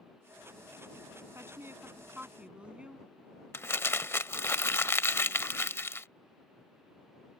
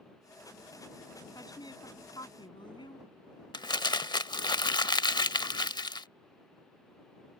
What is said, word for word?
Fetch me a cup of coffee, will you?